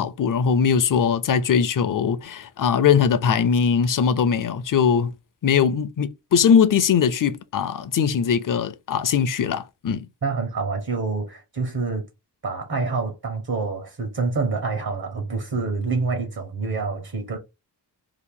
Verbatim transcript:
跑步，然后没有说在追求啊、任何的排名，什么都没有，就没有没不是目的性的去啊、进行这个啊、兴趣了。嗯。那很好啊，就就是把爱好当做是真正的爱好了，而不是另外一种又要去一个